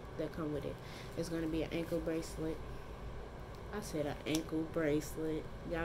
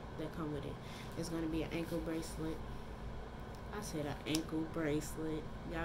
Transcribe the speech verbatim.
that come with it. It's going to be an ankle bracelet. I said an ankle bracelet. Y'all